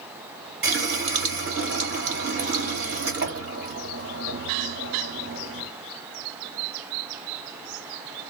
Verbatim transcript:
(no speech)